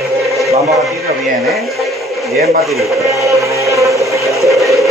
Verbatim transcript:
Vamos a batirlo bien, ¿eh? Bien batidito.